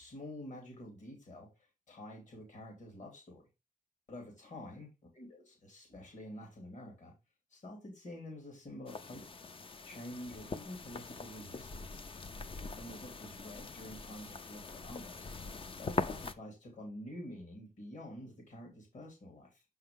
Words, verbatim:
small magical detail tied to a character's love story. But over time, readers, especially in Latin America, started seeing them as a symbol of hope, change, or even political resistance. When the book was read during times of political unrest, those sacrifices took on new meaning beyond the character's personal life.